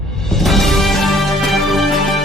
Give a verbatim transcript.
(no speech)